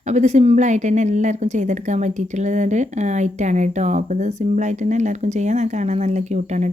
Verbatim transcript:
അപ്പോൾ ഇത് സിമ്പിളായിട്ട് തന്നെ എല്ലാവർക്കും ചെയ്തെടുക്കാൻ പറ്റിയിട്ടുള്ളൊരു ഐറ്റമാണ് കേട്ടോ. അപ്പോൾ ഇത് സിമ്പിളായിട്ട് തന്നെ എല്ലാവർക്കും ചെയ്യാൻ കാണാൻ നല്ല ക്യൂട്ടാണ്.